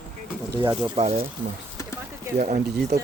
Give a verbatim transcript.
တရားကျော်ပါတယ်ဒီမှာဒီအန်တီကြီး